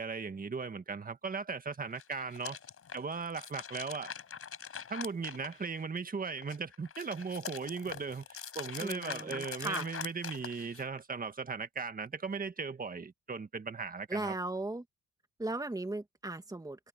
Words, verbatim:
อะไรอย่างนี้ด้วยเหมือนกันครับก็แล้วแต่สถานการณ์เนาะแต่ว่าหลักๆแล้วอ่ะถ้าหงุดหงิดนะเพลงมันไม่ช่วยมันจะทำให้เราโมโหยิ่งกว่าเดิมผมก็เลยแบบเออไม่ไม่ไม่ได้มีสำหรับสถานการณ์นั้นแต่ก็ไม่ได้เจอบ่อยจนเป็นปัญหาแล้วกันครับแล้วแล้วแบบนี้มึงอ่าสมมติ